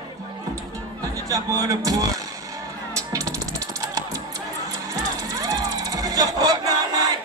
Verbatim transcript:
I can jump on the board. Jump on now.